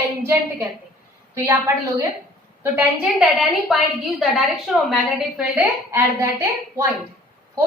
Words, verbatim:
Tangent कहते हैं, तो यहाँ पढ़ लोगे। तो tangent at any point gives the direction of magnetic field at that point.